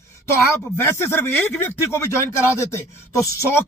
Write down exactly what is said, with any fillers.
तो आप वैसे सिर्फ एक व्यक्ति को भी ज्वाइन करा देते तो सौ